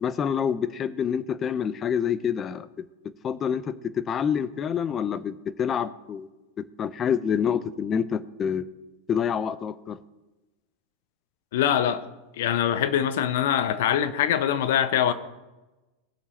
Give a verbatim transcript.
مثلا لو بتحب ان انت تعمل حاجة زي كده، بت- بتفضل انت تت- تتعلم فعلا، ولا بت- بتلعب وبتنحاز لنقطة ان انت ت- تضيع وقت اكتر؟ لا لا، يعني انا بحب مثلا ان انا اتعلم حاجه بدل ما اضيع فيها وقت.